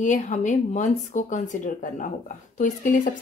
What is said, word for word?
ये हमें मंथ्स को कंसिडर करना होगा। तो इसके लिए सबसे